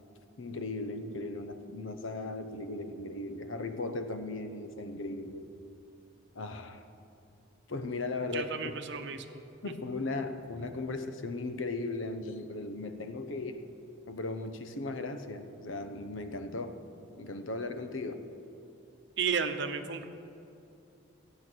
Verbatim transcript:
Increíble, increíble, una, una saga de películas increíble. Harry Potter también es increíble. Ah, pues mira, la verdad Yo es también que pienso lo mismo. fue una, una conversación increíble, Anthony, pero me tengo que ir. Pero muchísimas gracias. O sea, me encantó. Me encantó hablar contigo. Ian también fue un